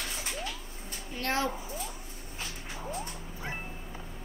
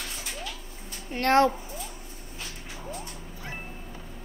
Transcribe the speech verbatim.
No.